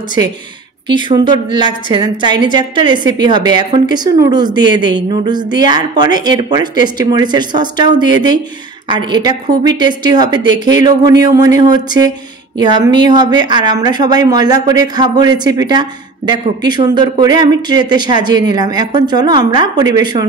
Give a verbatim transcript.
হচ্ছে, কি সুন্দর লাগছে। চাইনিজ একটা রেসিপি হবে। এখন কিছু নুডলস দিয়ে দেই, নুডলস দেওয়ার পরে এরপরে টেস্টি মরিচের সসটাও দিয়ে দেই। আর এটা খুবই টেস্টি হবে, দেখেই লোভনীয় মনে হচ্ছে, ইয়াম্মি হবে। আর আমরা সবাই মজা করে খাবো রেসিপিটা। দেখো কি সুন্দর করে আমি ট্রেতে সাজিয়ে নিলাম। এখন চলো আমরা পরিবেশন